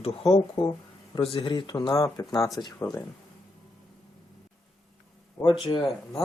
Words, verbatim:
духовку розігріту на п'ятнадцять хвилин. Отже,